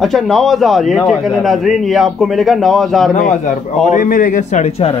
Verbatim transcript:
अच्छा नौ हजार ये चेक करने नाजरीन, ये आपको मिलेगा नौ हजार में और ये मिलेगा साढ़े चार